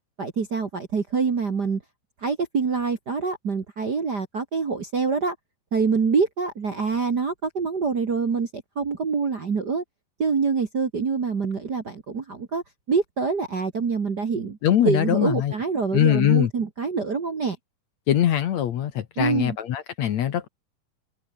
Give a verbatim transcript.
Vậy thì sao? Vậy thì khi mà mình thấy cái phiên live đó đó, mình thấy là có cái hội sale đó đó, thì mình biết á là, à, nó có cái món đồ này rồi mình sẽ không có mua lại nữa. Chứ như ngày xưa, kiểu như mà, mình nghĩ là bạn cũng hổng có biết tới là, à, trong nhà mình đã hiện Đúng rồi đó, hiện đúng hữu rồi. một cái rồi, bây Ừm, giờ mua ừm. thêm một cái nữa, đúng hông nè? Chính hắn luôn á. Thực ra nghe Ừm. bạn nói cách này nó rất